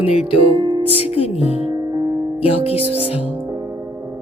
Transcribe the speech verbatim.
오늘도 측은히 여기소서.